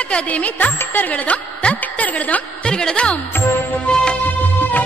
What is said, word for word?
Academy, ta, targadam, ta, targadam, targadam.